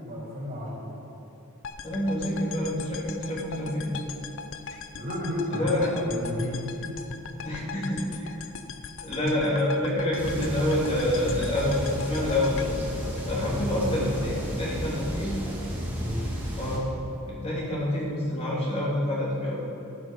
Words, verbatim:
لا لا أنا فاكر الجزء دوت الأول الجزء الأول حبيته أصلا التاني التاني كان لطيف اه التاني كان لطيف بس معرفش الأول ده اتعلقت بيه أوي.